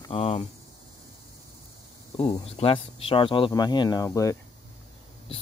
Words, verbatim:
Um, ooh, there's glass shards all over my hand now, but